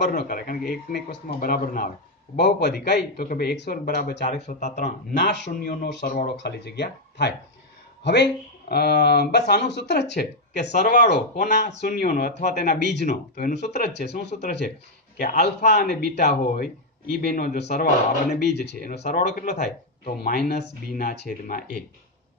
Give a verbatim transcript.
પર ન કરાય કારણ કે એક ને એક વસ્તુમાં બરાબર ના આવે બહુપદી કઈ તો કે ભાઈ x વર્ગ બરાબર ચાર x વત્તા ત્રણ ના શૂન્યોનો સરવાળો ખાલી જગ્યા થાય હવે બસ આનું સૂત્ર જ છે કે સરવાળો કોના શૂન્યોનો અથવા તેના બીજનો તો એનું સૂત્ર જ છે શું સૂત્ર છે કે આલ્ફા અને બીટા હોય ઈ બેનો જો સરવાળો આ બંને બીજ છે એનો સરવાળો કેટલો થાય તો માઈનસ બી ના છેદમાં એ